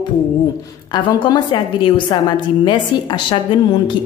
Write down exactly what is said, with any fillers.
pour. Avant de commencer la vidéo, ça m'a dit merci à chaque monde qui